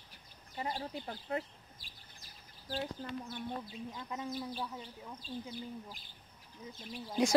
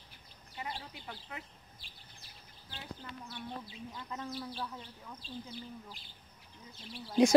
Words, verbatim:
Kara roti pag first first na mo nga move din ah karang manggahay roti of Indian mango. Domingo.